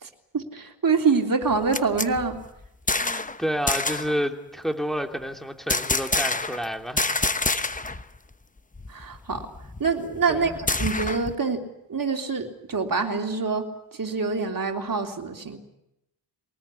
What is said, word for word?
为椅子扛在头上。对啊，就是喝多了，可能什么蠢事都干出来吧。好，那那那个，你觉得更那个是酒吧，还是说其实有点 live house 的性？